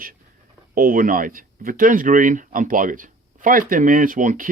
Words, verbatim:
overnight. If it turns green, unplug it. five to ten minutes won't kill